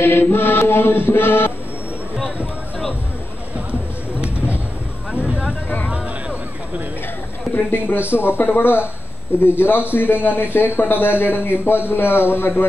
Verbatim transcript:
printing press ఒక్కటి కూడా ఇది జిరాక్స్ తీయడం కానీ ఫేక్ పట్టా తయారు చేయడానికి ఇంపాసిబుల్ ఉన్నటువంటి